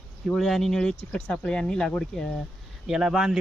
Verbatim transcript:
पिवळे आणि निळे चिकट सापळे यांनी लागवड के याला बांधली